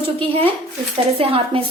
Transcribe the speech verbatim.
चुकी है। इस तरह से हाथ में